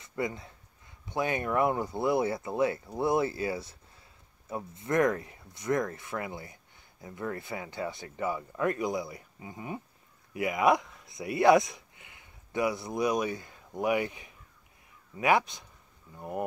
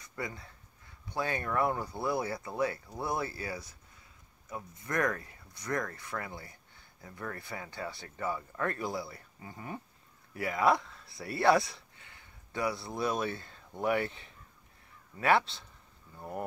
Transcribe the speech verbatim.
been playing around with Lily at the lake. Lily is a very, very friendly and very fantastic dog. Aren't you, Lily? Mm-hmm. Yeah? Say yes. Does Lily like naps? No.